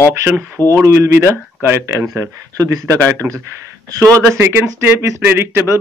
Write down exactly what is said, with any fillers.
option four will be the correct answer. So this is the correct answer. So the second step is predictable.